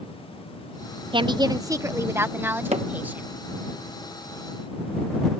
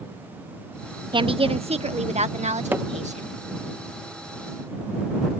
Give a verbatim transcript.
Can be given secretly without the knowledge of the patient.